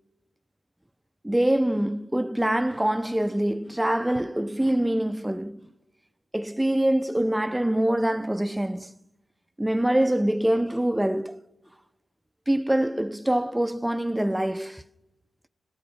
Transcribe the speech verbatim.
They mm, would plan consciously, travel would feel meaningful, experience would matter more than possessions, memories would become true wealth, people would stop postponing their life.